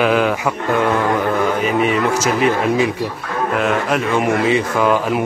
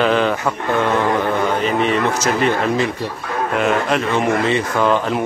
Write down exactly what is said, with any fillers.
حق يعني محتلي الملك العمومي.